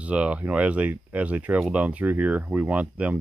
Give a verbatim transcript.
Uh, you know, as they as they travel down through here, we want them